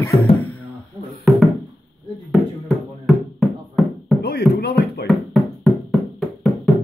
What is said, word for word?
Ja, hallo. Die tunen we gewoon in. No, you do not right, boy.